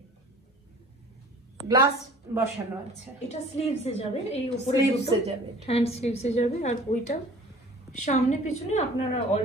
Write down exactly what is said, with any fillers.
Glass বসানো আছে। এটা স্লিভসে যাবে, এই উপরে স্লিভসে যাবে, হ্যান্ড স্লিভসে যাবে। আর ওইটা সামনে পিছনে আপনারা